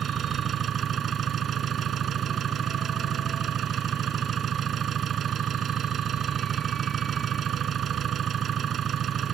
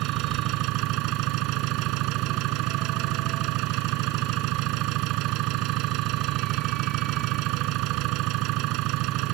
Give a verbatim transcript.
(no speech)